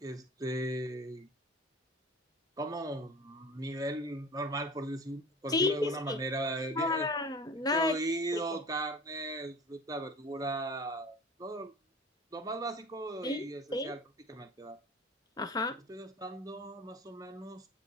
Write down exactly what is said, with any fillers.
este, como nivel normal, por decir, por decirlo sí, de alguna sí. manera, ah, de, de oído, carne, fruta, verdura, todo lo más básico sí, y esencial sí. prácticamente, ¿va? Ajá. Estoy gastando más o menos